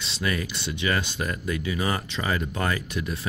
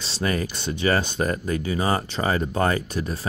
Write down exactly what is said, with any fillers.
snakes suggests that they do not try to bite to defend